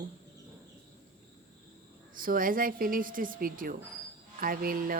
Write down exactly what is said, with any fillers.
So as I finish this video, I will uh,